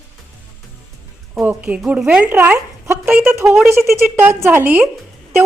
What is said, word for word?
Okay good, वेल try. फक्त इथे थोडीशी तिची टच झाली